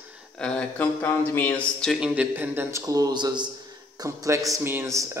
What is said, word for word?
Uh, compound means two independent clauses. Complex means